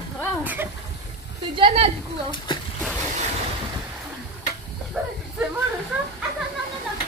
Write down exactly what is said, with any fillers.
C'est Diana du coup. Hein. C'est moi le chat? Attends, non, non, non.